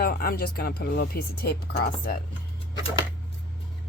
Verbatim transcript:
So I'm just going to put a little piece of tape across it.